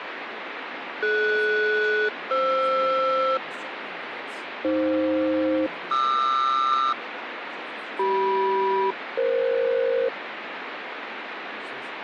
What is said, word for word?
(no speech)